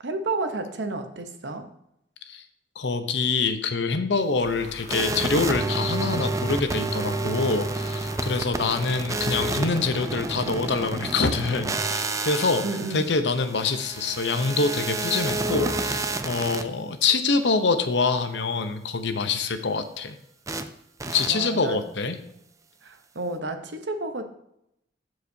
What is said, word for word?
햄버거 자체는 어땠어? 거기 그 햄버거를 되게 재료를 다 하나하나 고르게 돼 있더라고. 그래서 나는 그냥 있는 재료들 다 넣어달라 그랬거든. 그래서 응, 되게 나는 맛있었어. 양도 되게 푸짐했고, 어, 치즈버거 좋아하면 거기 맛있을 것 같아. 혹시 응. 어, 치즈버거 나, 어때? 어, 나 치즈버거